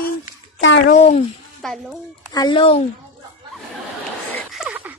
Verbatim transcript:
Tarong. Talong. Talong.